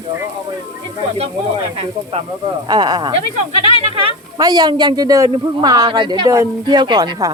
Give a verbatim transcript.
เดี๋ยวเอาไปนั่งกินก็ได้ซื้อส้มตำแล้วก็เดี๋ยวไปส่งก็ได้นะคะไม่ยังยังจะเดินเพิ่งมาค่ะเดี๋ยวเดินเที่ยวก่อนค่ะ